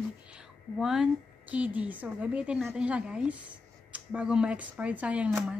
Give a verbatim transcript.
one K D. So, gamitin natin siya guys. Bago ma-expired, sayang naman.